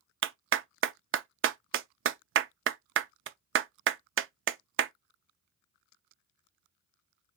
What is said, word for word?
(no speech)